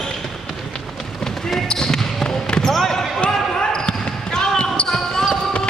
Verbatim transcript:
Thôi, cao lòng, cao lòng.